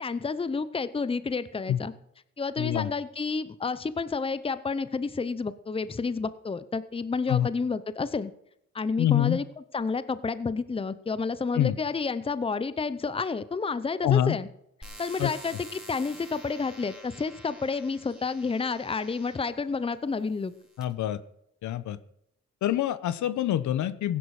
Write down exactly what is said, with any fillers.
त्यांचा जो लूक आहे तो रिक्रिएट करायचा किंवा तुम्ही वाह! सांगाल, की अशी पण सवय आहे, की आपण एखादी सीरीज बघतो, वेब सीरीज बघतो, तर ती पण हां, जेव्हा हां. कधी मी बघत असेल आणि मी हं, कोणाला हं. तरी खूप चांगल्या कपड्यात बघितलं किंवा मला समजलं, हं. की अरे यांचा बॉडी टाइप जो आहे तो माझाही हां, तसाच हां. आहे. तर मी ट्राय करते, अच्छा. की त्यांनी जे कपडे घातलेत तसेच कपडे मी स्वतः घेणार आणि मग ट्राय करून बघणार तो नवीन लूक. क्या बात! क्या बात! तर मग असं पण होतं ना, की